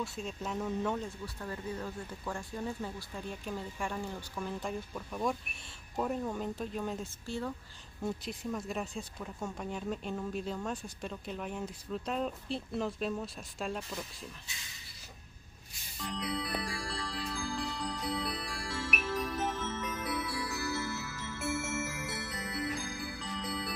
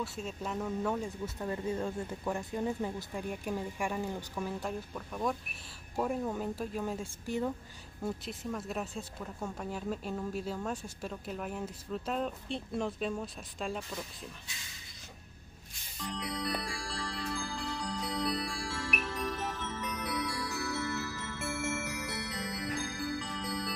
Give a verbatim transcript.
O si de plano no les gusta ver videos de decoraciones, me gustaría que me dejaran en los comentarios, por favor. Por el momento yo me despido. Muchísimas gracias por acompañarme en un video más. Espero que lo hayan disfrutado y nos vemos hasta la próxima.